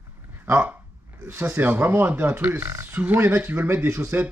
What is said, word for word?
Alors, ça c'est vraiment un, un truc, souvent il y en a qui veulent mettre des chaussettes